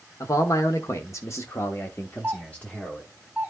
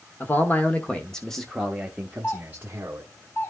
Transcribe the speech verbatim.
Of all my own acquaintance Missus Crawley I think comes nearest to heroine.